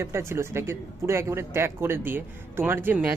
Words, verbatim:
ছিল সেটাকে পুরো একেবারে ত্যাগ করে দিয়ে তোমার যে ম্যাচ